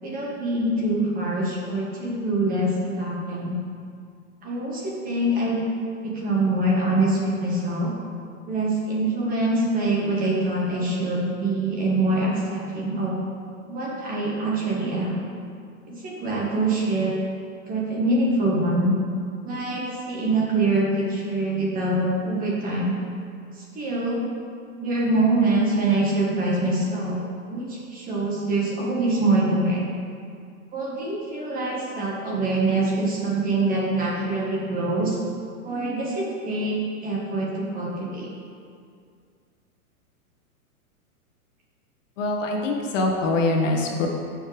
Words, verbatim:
without being too harsh or too clueless about them. I also think I've become more honest with myself, less influenced by what I thought I should be, and more accepting of what I actually am. It's a gradual shift, but a meaningful one, like seeing a clearer picture develop over time. Still, there are moments when I surprise myself, which shows there's always more to learn. Well, do you feel like self awareness is something that naturally grows, or does it take effort to cultivate? Well, I think self awareness